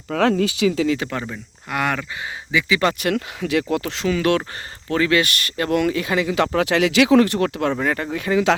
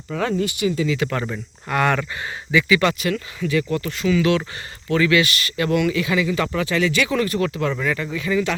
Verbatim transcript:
আপনারা নিশ্চিন্তে নিতে পারবেন। আর দেখতেই পাচ্ছেন যে কত সুন্দর পরিবেশ, এবং এখানে কিন্তু আপনারা চাইলে যে কোনো কিছু করতে পারবেন। এটা এখানে কিন্তু